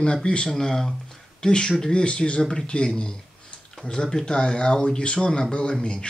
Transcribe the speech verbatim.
Написано тысяча двести изобретений, запятая, а у Эдисона было меньше.